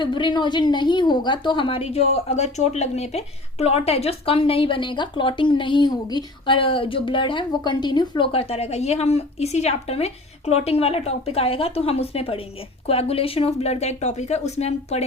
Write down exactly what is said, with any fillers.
Fibrinogen नहीं होगा तो हमारी जो अगर चोट लगने पे क्लॉट है जो कम नहीं बनेगा, क्लॉटिंग नहीं होगी और जो ब्लड है वो कंटिन्यू फ्लो करता रहेगा। ये हम इसी चैप्टर में क्लॉटिंग वाला टॉपिक आएगा तो हम उसमें पढ़ेंगे। कोएगुलेशन ऑफ ब्लड का एक टॉपिक है, उसमें हम पढ़ेंगे।